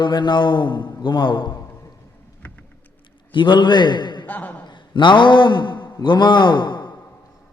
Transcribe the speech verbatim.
বলবে নাও ঘুমাও, কি বলবে? নাও ঘুমাও।